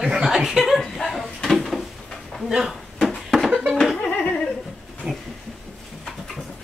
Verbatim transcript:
Good luck. No.